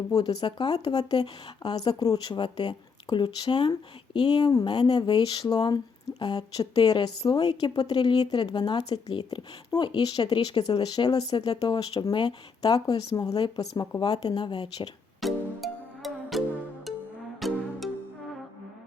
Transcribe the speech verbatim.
Буду закатувати, закручувати ключем, і в мене вийшло чотири слоїки по три літри, дванадцять літрів. Ну і ще трішки залишилося для того, щоб ми також змогли посмакувати на вечір.